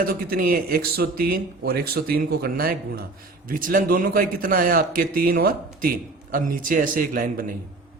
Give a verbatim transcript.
तो कितनी है एक सौ तीन और एक सौ तीन को करना है गुणा, विचलन दोनों का कितना है आपके तीन और तीन। अब नीचे ऐसे एक लाइन बनेगी,